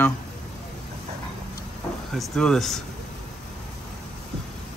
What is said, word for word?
Let's do this.